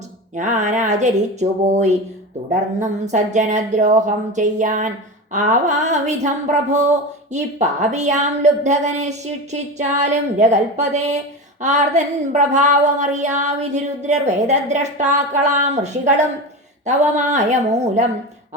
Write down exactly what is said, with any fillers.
ഞാൻ ആചരിച്ചുപോയി. തുടർന്നും സജ്ജനദ്രോഹം ചെയ്യാൻ ആവാവിധം പ്രഭോ. ഈ പാപിയാം ലുബ്ധകനെ ശിക്ഷിച്ചാലും രകൽപ്പതേ. ആർതൻ പ്രഭാവമറിയാവിധി രുദ്രർ വേദദ്രഷ്ടാക്കളാം ഋഷികളും തവമായ മൂലം